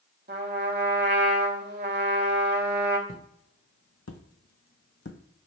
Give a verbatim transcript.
(no speech)